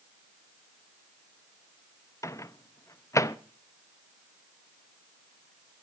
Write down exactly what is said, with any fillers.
(no speech)